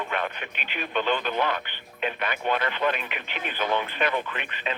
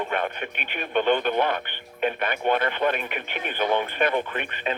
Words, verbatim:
Route fifty-two below the locks, and backwater flooding continues along several creeks and